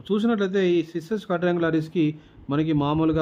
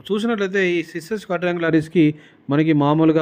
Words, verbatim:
చూసినట్లయితే ఈ సిస్టర్స్ క్వాడ్రాంగులారిస్కి మనకి మామూలుగా